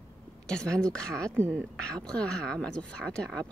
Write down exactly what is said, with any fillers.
Das waren so Karten. Abraham, also Vater Abraham.